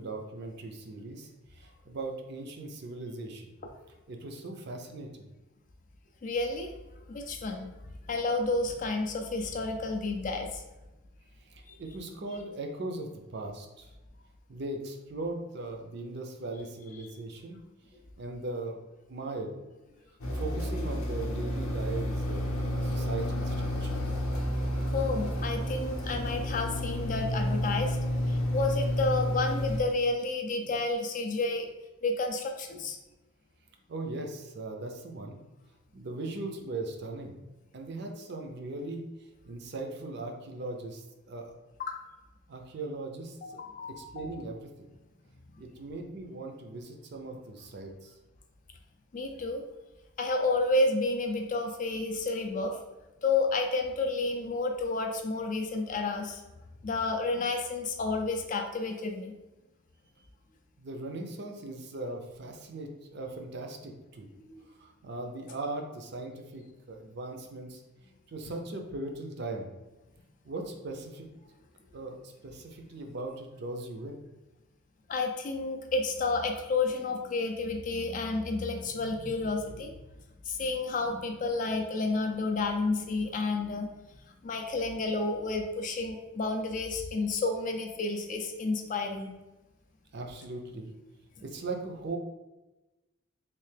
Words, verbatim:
documentary series about ancient civilization. It was so fascinating. Really? Which one? I love those kinds of historical deep dives. It was called Echoes of the Past. They explored the, the Indus Valley civilization and the Maya, focusing on their daily lives, uh, societal structure. Oh, I think I might have seen that advertised. Was it the one with the really detailed C G I reconstructions? Oh, yes, uh, that's the one. The visuals were stunning, and they had some really insightful archaeologists, uh, archaeologists explaining everything. It made me want to visit some of those sites. Me too. I have always been a bit of a history buff, though I tend to lean more towards more recent eras. The Renaissance always captivated me. The Renaissance is uh, fascinate, uh, fantastic too. Uh, the art, the scientific uh, advancements, it was such a pivotal time. What specific, uh, specifically about it draws you in? I think it's the explosion of creativity and intellectual curiosity. Seeing how people like Leonardo da Vinci and uh, Michelangelo were pushing boundaries in so many fields is inspiring. Absolutely. It's like a whole